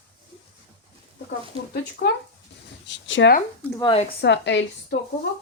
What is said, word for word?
Така курточка. Ще два ікс ель стокова.